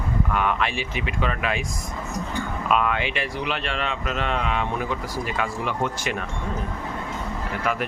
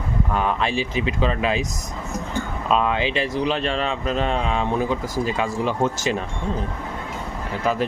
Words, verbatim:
Eyelet repeat করা dice. এই ডাইসগুলো যারা আপনারা মনে করতেছেন যে কাজগুলো হচ্ছে না, হ্যাঁ, তাদের